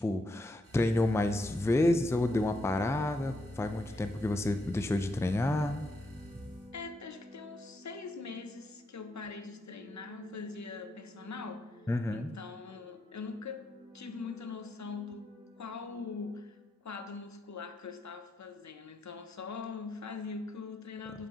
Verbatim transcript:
Tipo, treinou mais vezes ou deu uma parada? Faz muito tempo que você deixou de treinar? É, acho que tem uns seis meses que eu parei de treinar, eu fazia personal, Uhum. então eu nunca tive muita noção do qual quadro muscular que eu estava fazendo, então eu só fazia o que o treinador